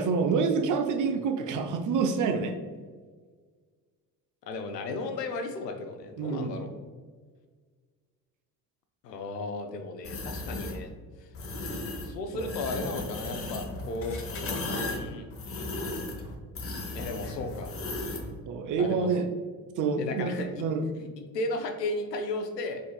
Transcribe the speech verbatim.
そのノイズキャンセリング効果が発動しないのね。あ、でも慣れの問題もありそうだけどね。どうなんだろう。うん、ああ、でもね、確かにね。そうするとあれなのかな、やっぱこう。え、でもそうか。英語はね、そう。でだから、一定の波形に対応して、